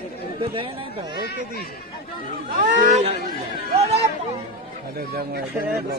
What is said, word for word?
Ada jangan